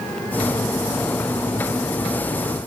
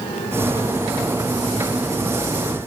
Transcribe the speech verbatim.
(no speech)